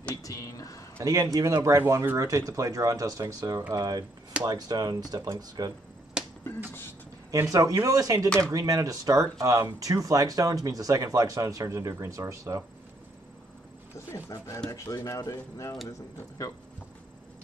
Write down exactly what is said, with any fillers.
eighteen. And again, even though Brad won, we rotate the play, draw, and testing, so uh, Flagstone, Steplink's good. And so, even though this hand didn't have green mana to start, um, two Flagstones means the second Flagstone turns into a green source, so. This hand's not bad, actually, nowadays. Now it isn't. Yep.